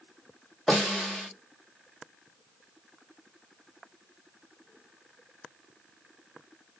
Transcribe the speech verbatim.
(no speech)